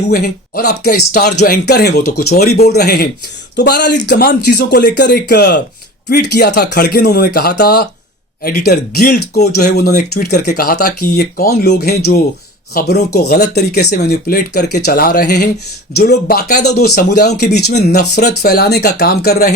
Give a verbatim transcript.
हुए हैं और आपका स्टार जो एंकर है वो तो कुछ और ही बोल रहे हैं। तो बहरहाल इन तमाम चीजों को लेकर एक ट्वीट किया था खड़गे ने। उन्होंने कहा था एडिटर गिल्ड को जो है उन्होंने एक ट्वीट करके कहा था कि ये कौन लोग हैं जो खबरों को गलत तरीके से मैनिपुलेट करके चला रहे हैं, जो लोग बाकायदा दो समुदायों के बीच में नफरत फैलाने का काम कर रहे हैं।